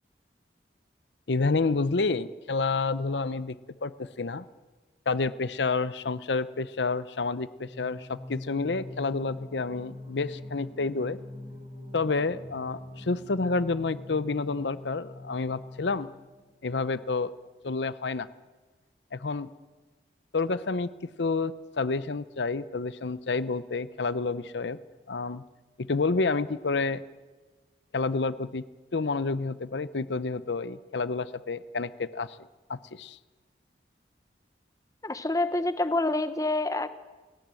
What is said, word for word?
ইদানিং বুঝলি, খেলাধুলা আমি দেখতে পারতেছি না। কাজের প্রেশার, সংসারের প্রেশার, সামাজিক প্রেশার সবকিছু মিলে খেলাধুলা থেকে আমি বেশ খানিকটাই দূরে। তবে আহ, সুস্থ থাকার জন্য একটু বিনোদন দরকার। আমি ভাবছিলাম এভাবে তো চললে হয় না। এখন তোর কাছে আমি কিছু সাজেশন চাই সাজেশন চাই বলতে খেলাধুলা বিষয়ে। আম, একটু বলবি আমি কি করে খেলাধুলার প্রতি একটু মনোযোগী হতে পারি? তুই তো যেহেতু এই খেলাধুলার সাথে কানেক্টেড আসি আছিস। আসলে তুই যেটা বললি যে